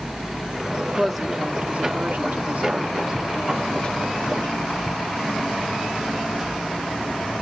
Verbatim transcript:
Fuzzy has his aversion to these characters.